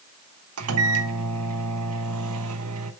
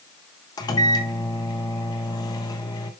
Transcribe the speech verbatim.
(no speech)